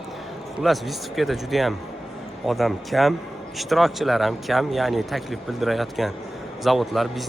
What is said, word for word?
Xullas, Vystavkada juda ham odam kam, ishtirokchilar ham kam, ya'ni taklif bildirayotgan zavodlar, biznes